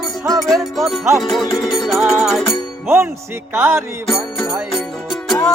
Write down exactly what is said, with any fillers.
সাবের কথা বলি রায় মন শিকারি বান্ধাইল